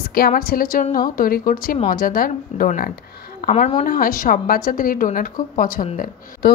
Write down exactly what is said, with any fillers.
আজকে আমার ছেলের জন্য তৈরি করছি মজাদার ডোনাট। আমার মনে হয় সব বাচ্চাদেরই ডোনাট খুব পছন্দের। তো